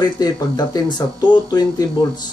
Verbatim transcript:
pagdating sa two twenty volts